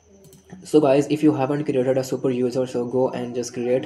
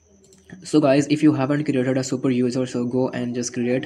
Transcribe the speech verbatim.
So guys, if you haven't created a super user, so go and just create.